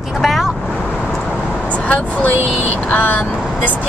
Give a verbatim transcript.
about. So hopefully um, this